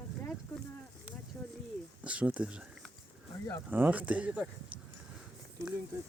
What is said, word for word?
Дядько на, на чолі. Що ти вже? А я Ах ти. Так,